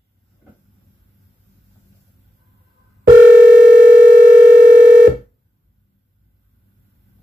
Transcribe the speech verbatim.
(no speech)